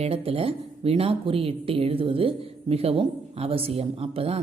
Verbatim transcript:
இடத்துல வினா குறியிட்டு எழுதுவது மிகவும் அவசியம். அப்போ தான்